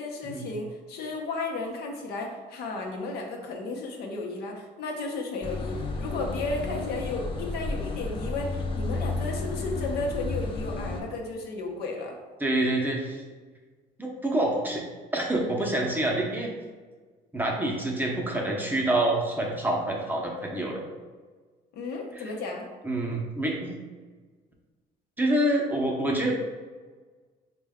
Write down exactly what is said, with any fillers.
这件事情是外人看起来，哈，你们两个肯定是纯友谊啦，那就是纯友谊。如果别人看起来有一旦有一点疑问，你们两个是不是真的纯友谊哦？啊，那个就是有鬼了。对对对，不不过我不相信啊，因为男女之间不可能去到很好很好的朋友的。嗯，怎么讲？嗯，没，就是我我觉得